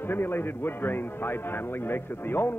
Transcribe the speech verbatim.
Simulated wood grain side paneling makes it the only